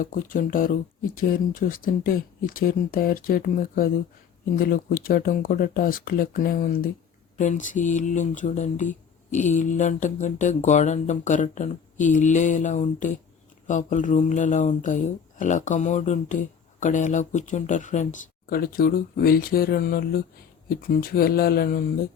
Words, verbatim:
కూర్చుంటారు. ఈ చైర్ని చూస్తుంటే ఈ చైర్ని తయారు చేయటమే కాదు, ఇందులో కూర్చోవటం కూడా టాస్క్ లెక్కనే ఉంది. ఫ్రెండ్స్, ఈ ఇల్లుని చూడండి. ఈ ఇల్లు అంటాం కంటే గోడ అంటాం కరెక్ట్ అను. ఈ ఇల్లే ఎలా ఉంటే లోపల రూమ్లు ఎలా ఉంటాయో, అలా కమోడ్ ఉంటే అక్కడ ఎలా కూర్చుంటారు ఫ్రెండ్స్. ఇక్కడ చూడు, వీల్ చైర్ ఉన్నోళ్ళు ఇటు నుంచి వెళ్ళాలని ఉంది.